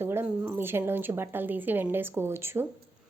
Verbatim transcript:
కూడా మిషన్లోంచి బట్టలు తీసి ఎండేసుకోవచ్చు.